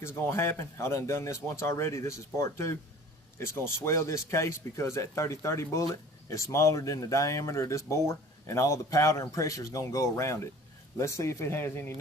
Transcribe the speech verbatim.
is going to happen. I done done this once already. This is part two. It's going to swell this case because that thirty thirty bullet is smaller than the diameter of this bore, and all the powder and pressure is going to go around it. Let's see if it has any